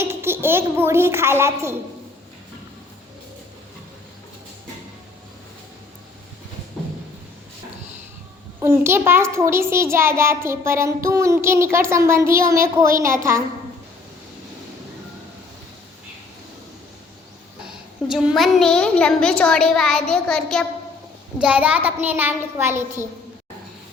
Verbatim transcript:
कि एक बूढ़ी खाला थी। उनके पास थोड़ी सी जायदाद थी, परंतु उनके निकट संबंधियों में कोई न था। जुम्मन ने लंबे चौड़े वायदे करके जायदाद अपने नाम लिखवा ली थी।